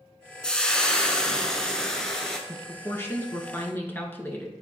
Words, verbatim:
The proportions were finely calculated.